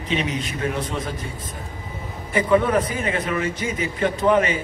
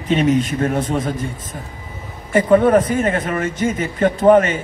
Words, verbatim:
i nemici per la sua saggezza. Ecco, allora Seneca, se lo leggete, è più attuale